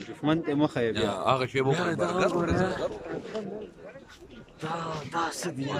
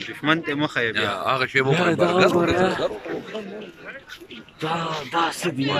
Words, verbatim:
دښمن ته مخه یې بیا هغه شی به برابر دا دا څه دی